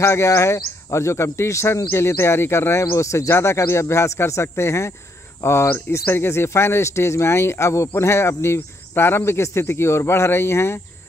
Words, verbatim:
रखा गया है और जो कंपटीशन के लिए तैयारी कर रहे हैं वो उससे ज़्यादा का भी अभ्यास कर सकते हैं। और इस तरीके से फाइनल स्टेज में आई, अब वो पुनः अपनी प्रारंभिक स्थिति की ओर बढ़ रही हैं।